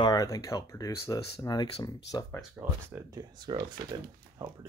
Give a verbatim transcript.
I think helped produce this, and I think some stuff by Skrillex did too. Skrillex did help produce.